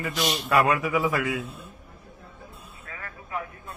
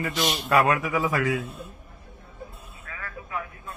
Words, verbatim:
तो घाबरते त्याला सगळी.